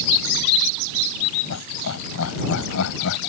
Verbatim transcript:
(no speech)